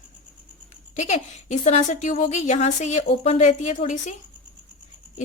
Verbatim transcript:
ठीक है, इस तरह से ट्यूब होगी, यहां से ये ओपन रहती है थोड़ी सी,